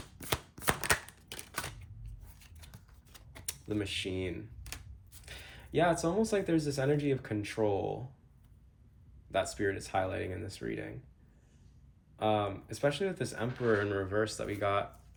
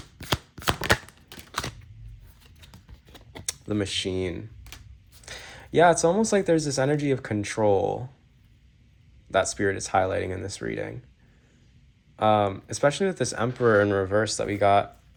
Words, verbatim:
The Machine. Yeah, it's almost like there's this energy of control that Spirit is highlighting in this reading. Um, especially with this Emperor in reverse that we got